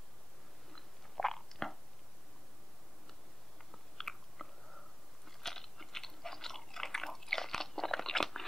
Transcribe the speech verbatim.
(no speech)